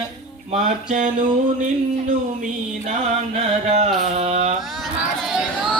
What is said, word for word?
మార్చను నిన్ను మీ నాన్నరా